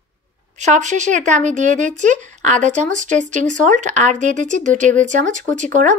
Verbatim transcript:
সবশেষে এতে আমি দিয়ে দিচ্ছি আধা চামচ টেস্টিং সল্ট আর দিয়ে দিচ্ছি দুই টেবিল চামচ কুচি করা